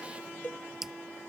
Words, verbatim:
(no speech)